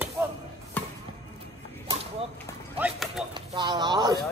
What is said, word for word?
Trời ơi.